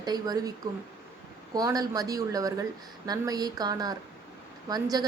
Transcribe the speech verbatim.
வருவிக்கும். கோணல் மதியுள்ளவர்கள் நன்மையை காணார். வஞ்சக